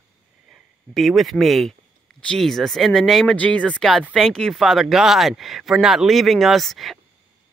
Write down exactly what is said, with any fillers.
Be with me, Jesus. In the name of Jesus, God, thank you, Father God, for not leaving us